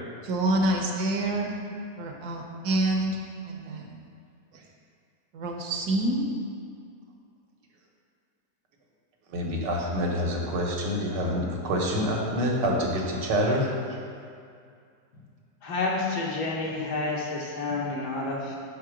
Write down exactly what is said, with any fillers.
Joanna is there, or, uh, and and then Rosine. Maybe Ahmed has a question. Do you have an- a question, Ahmed? How to get to chatter? Hypstogenetic has the sound in out of